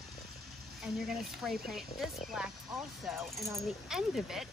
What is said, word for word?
And you're going to spray paint this black also, and on the end of it,